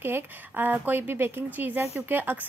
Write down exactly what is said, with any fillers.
cake आ, कोई भी baking चीज़ है, क्योंकि अक्सर